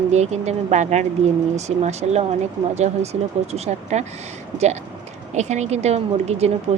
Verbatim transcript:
দিয়ে কিন্তু আমি বাগার দিয়ে নিয়েছি। মাশাআল্লাহ অনেক মজা হয়েছিল কচু শাকটা। যা এখানে কিন্তু আমার মুরগির জন্য